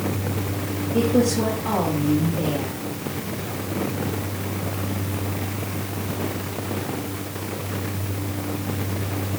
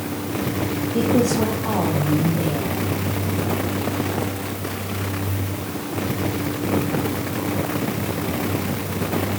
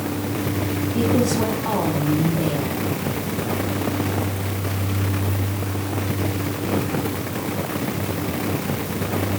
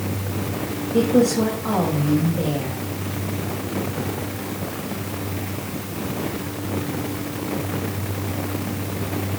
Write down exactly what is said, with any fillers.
It was all in there.